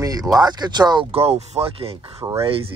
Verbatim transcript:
Me, Loss Control go fucking crazy.